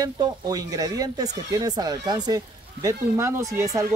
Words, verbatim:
o ingredientes que tienes al alcance de tus manos y es algo